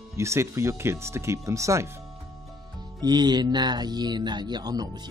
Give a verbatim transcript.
you set for your kids to keep them safe. Yeah, nah, yeah, nah, yeah, I'm not with you.